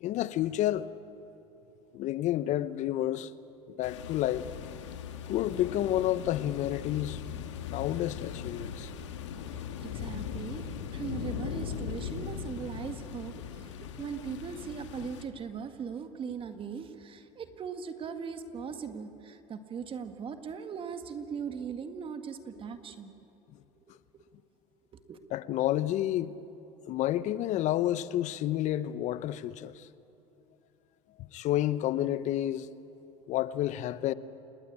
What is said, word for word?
In the future, bringing dead rivers back to life would become one of the humanity's proudest achievements. Exactly. River restoration will symbolize hope. When people see a polluted river flow clean again, it proves recovery is possible. The future of water must include healing, not just protection. Technology might even allow us to simulate water futures, showing communities what will happen